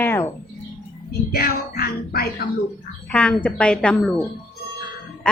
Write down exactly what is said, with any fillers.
แก้วกิ่งแก้วทางไปตำลุค่ะทางจะไปตำลุ